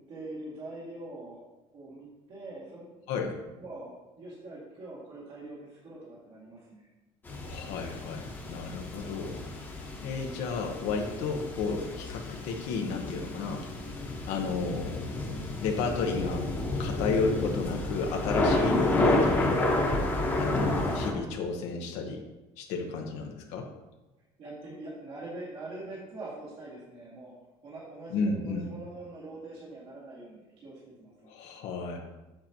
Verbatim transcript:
ている材料を見て、そはい。のよし、じゃあ今日これ大量に作ろうとかってなりますね。はいはい。なるほど。えー、じゃあ割とこう比較的なんていうのかな、あのレパートリーが偏ることなく新しい日々挑戦したりしてる感じなんですか？やってみやなるべなるべくはそうしたいですね。もうおな同じうんう同じもん。ののローテーションにはならないように気をつけてます。はい。